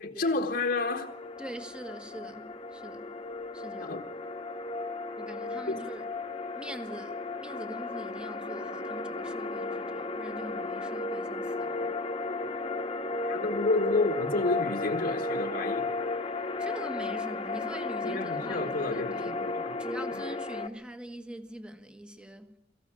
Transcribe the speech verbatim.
这么夸张吗？对，是的，是的，是的，是这样的。我感觉他们就是面子面子功夫一定要做好，他们整个社会就是这样，不然就很容易社会性死亡。那不过如果我们作为旅行者去的话，这个没什么。你作为旅行者的话，我觉得对，只要遵循他的一些基本的一些